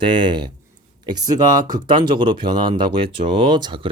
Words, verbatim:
때 x가 극단적으로 변화한다고 했죠. 자,